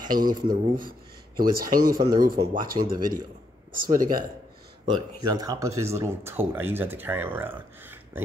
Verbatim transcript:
hanging from the roof. He was hanging from the roof and watching the video. I swear to God. Look, he's on top of his little tote. I use that to carry him around.